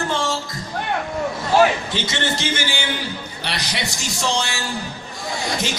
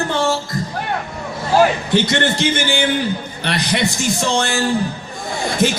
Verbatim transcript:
Mark. He could have given him a hefty fine. He